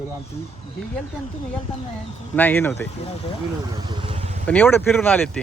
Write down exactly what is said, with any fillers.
नाही हे नव्हते पण एवढे फिरून आलेत ते.